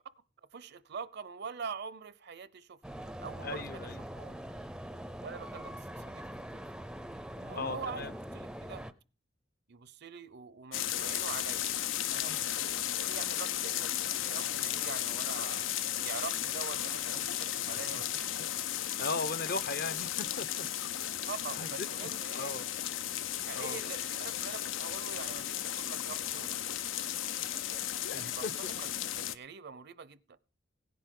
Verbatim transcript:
ما فيهوش إطلاقًا ولا عمري في حياتي شُفته أو قريت أيوه، عنه. أيوه. آه، وهو قاعد تمام. يبُص لي كده، يبُص لي و ومِن عينه عليّا، أنا إيه يعني الراجل ده كده إيه يعني هو أنا يعرفني ده والّا مثلًا بيسلِّم عليّا والّا إيه؟ آه، هو أنا لوحة يعني؟ طبعًا، بس حسيت قُلت إيه، آه، يعني إيه آه. ال لدرجة إن أنا كنت هاقول له يعني ما تيجي تاخد لك كام صورة. يعني بصّة له كانت كانت غريبة، مُريبة جدًا.